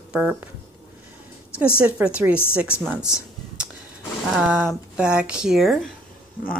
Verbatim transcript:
burp. It's going to sit for three to six months. Uh, back here, my